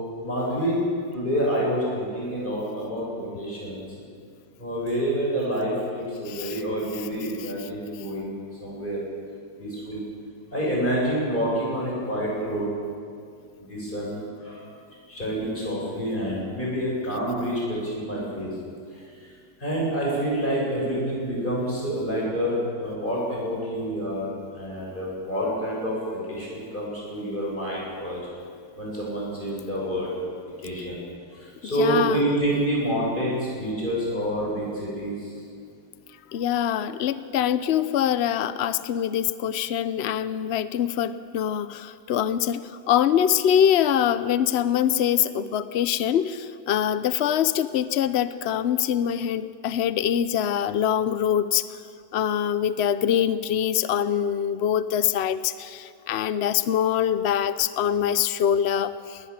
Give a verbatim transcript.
Madhvi, today I was thinking a lot about vacations. Uh, wherever the life feels very or busy, imagine going somewhere peaceful. I imagine walking on a quiet road, the sun shining softly, and maybe a calm breeze touching my face. And I feel like everything becomes uh, lighter. Uh, what about you, yaar? And uh, what kind of vacation comes to your mind first when someone says the word vacation? So, do Yeah, you think the mountains, beaches, or big cities? yeah. Like, thank you for uh, asking me this question. I'm waiting for uh, to answer. Honestly, uh, when someone says vacation, uh, the first picture that comes in my head, head is uh, long roads uh, with uh, green trees on both the sides and uh, small bags on my shoulder